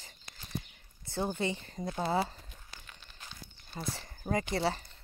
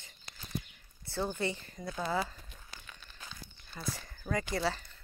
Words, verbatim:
Sylvie in the bar has regular